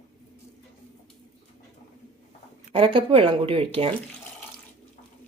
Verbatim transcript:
അരക്കപ്പ് വെള്ളം കൂടി ഒഴിക്കാം.